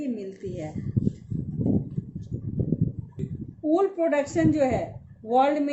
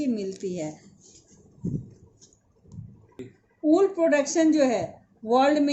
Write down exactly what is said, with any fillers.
मिलती है। वूल प्रोडक्शन जो है वर्ल्ड में